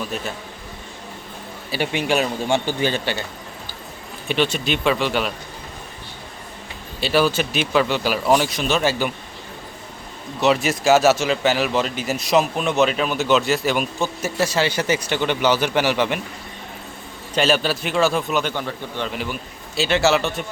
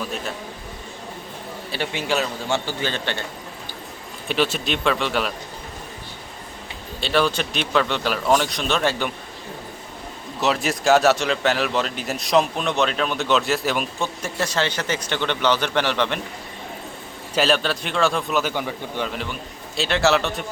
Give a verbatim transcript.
এটা এটা পিঙ্ক কালারের মধ্যে মাত্র দুই হাজার টাকা। এটা হচ্ছে ডিপ পার্পল কালার, এটা হচ্ছে ডিপ পার্পল কালার, অনেক সুন্দর, একদম গর্জিয়াস কাজ, আঁচলের প্যানেল, বডির ডিজাইন, সম্পূর্ণ বডিটার মধ্যে গর্জিয়াস এবং প্রত্যেকটা শাড়ির সাথে এক্সট্রা করে ব্লাউজের প্যানেল পাবেন। চাইলে আপনারা থ্রি কোয়ার্টার অথবা ফুল হাতে কনভার্ট করতে পারবেন। এবং এটার কালারটা হচ্ছে